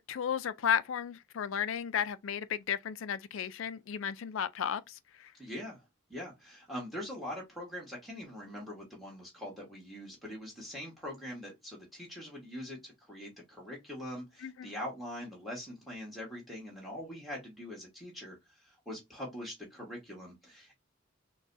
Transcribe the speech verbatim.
tools or platforms for learning that have made a big difference in education? You mentioned laptops. Yeah, yeah. Um, there's a lot of programs. I can't even remember what the one was called that we used, but it was the same program that so the teachers would use it to create the curriculum, the Mhm. outline, the lesson plans, everything. And then all we had to do as a teacher was publish the curriculum.